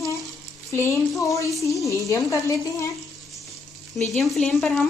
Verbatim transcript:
Flame थोड़ी सी medium कर लेते हैं। मीडियम फ्लेम पर हम